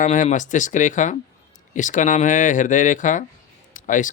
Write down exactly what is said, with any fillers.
नाम है मस्तिष्क रेखा, इसका नाम है हृदय रेखा और इस